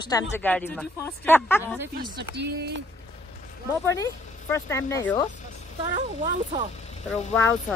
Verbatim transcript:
time चाहिँ गाडीमा म पनि फर्स्ट टाइम नै हो तर वाउ छ तर वाउ छ